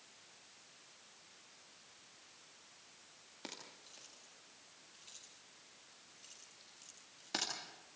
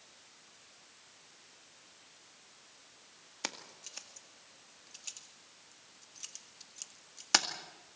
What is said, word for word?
(no speech)